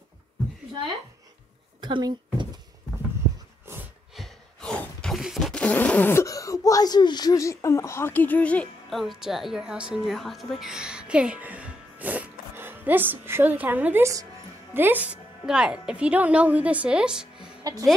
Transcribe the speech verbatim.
Josiah? Coming. Why is there a jersey, um, a hockey jersey? Oh, it's at your house and your hockey play. Okay. This, show the camera this. This guy, if you don't know who this is, That's this